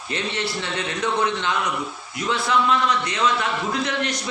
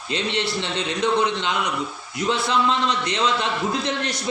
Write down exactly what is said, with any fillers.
ఏమి చేసిందంటే రెండో కొరింథీ నాలుగు యుగ సంబంధమైన దేవత గుడ్డితనం చేసి